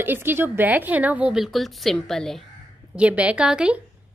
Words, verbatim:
इसकी जो बैक है ना वो बिल्कुल सिंपल है। ये बैक आ गई।